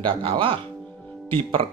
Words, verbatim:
kehendak Allah diperkatakan